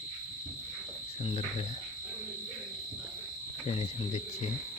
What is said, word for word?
সুন্দর করে ফিনিশিং দিচ্ছি।